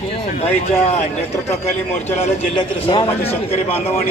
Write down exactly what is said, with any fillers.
ताईच्या नेतृत्वाखाली मोर्चाला जिल्ह्यातील सर्व माझे शेतकरी बांधवांनी